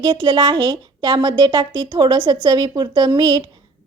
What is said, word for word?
घेतलेला आहे त्यामध्ये टाकते थोडंसं चवीपुरतं मीठ